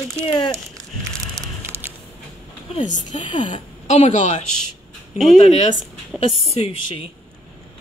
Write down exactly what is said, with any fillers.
Forget. What is that? Oh my gosh. You know mm. what that is? That's sushi.